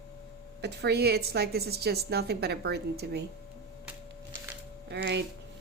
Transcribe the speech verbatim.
But for you, it's like this is just nothing but a burden to me. All right.